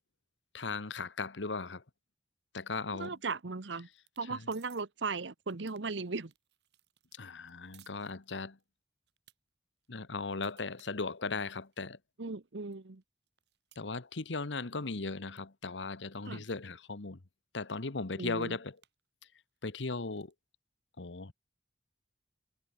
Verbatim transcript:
ทางขากลับหรือเปล่าครับ? แต่ก็เอา น่าจะมั้งคะ เพราใะชว่าเขา่ นั่งรถไฟอะ คนที่เขามารีวิว อา ก็อาจจะ เออ เอาแล้วแต่สะดวกก็ได้ครับ แต่ อืม ๆ แต่ว่าที่เที่ยวนานก็มีเยอะนะครับ แต่ว่าจะต้อง ค่ริะ เซิร์ช หาข้อมูล แต่ตอนที่ผมไปอืเที่ยวก็จะม แบบ ไปเที่ยว โอ้โฮ